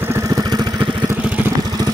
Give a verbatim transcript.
(no speech)